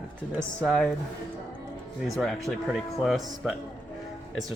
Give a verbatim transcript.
To this side, these were actually pretty close, but